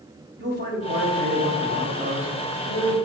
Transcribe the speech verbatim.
You find quiet time on long hours, even